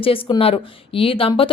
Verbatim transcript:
చేసుకున్నారు. ఈ దంపతులు